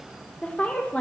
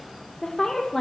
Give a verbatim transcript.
The firefly